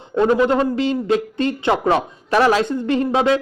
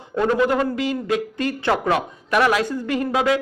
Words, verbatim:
অনুমোদনবিহীন ব্যক্তির চক্র, তারা লাইসেন্সবিহীনভাবে